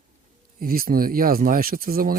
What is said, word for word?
Звісно, я знаю, що це за монета.